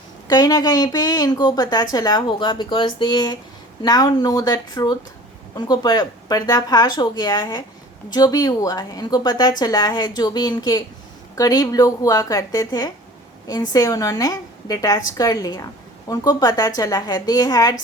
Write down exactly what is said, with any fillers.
कहीं ना कहीं पे इनको पता चला होगा, because they now know the truth. उनको पर्दाफाश हो गया है जो भी हुआ है, इनको पता चला है जो भी इनके करीब लोग हुआ करते थे इनसे उन्होंने डिटैच कर लिया, उनको पता चला है। They had